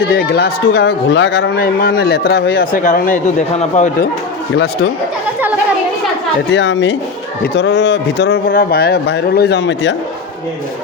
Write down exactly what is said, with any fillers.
গ্লাছটো ঘোলাৰ কাৰণে ইমান লেতেৰা হৈ আছে কাৰণে এইটো দেখা নাপাওঁ এইটো গ্লাছটো এতিয়া আমি ভিতৰৰ ভিতৰৰ পৰা বাহিৰলৈ যাম এতিয়া